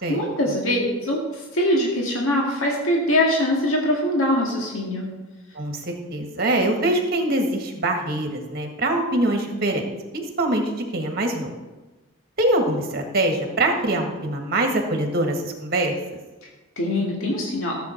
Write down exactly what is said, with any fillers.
Tem. Muitas vezes, o receio de questionar faz perder a chance de aprofundar o raciocínio. Com certeza. É, eu vejo que ainda existe barreiras, né, para opiniões diferentes, principalmente de quem é mais novo. Tem alguma estratégia para criar um clima mais acolhedor nessas conversas? Tenho, tenho sim, ó.